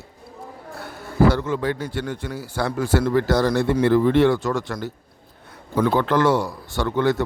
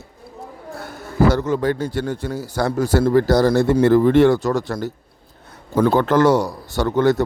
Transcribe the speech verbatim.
సరుకులు బయట నుంచి ఎన్ని వచ్చినాయి, శాంపిల్స్ ఎన్ని పెట్టారనేది మీరు వీడియోలో చూడొచ్చండి. కొన్ని కొట్లలో సరుకులు అయితే